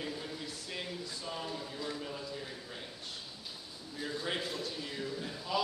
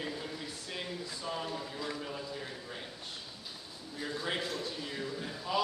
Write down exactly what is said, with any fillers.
when we sing the song of your military branch. We are grateful to you and all